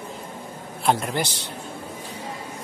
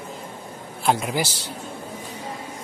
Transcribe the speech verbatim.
Al revés.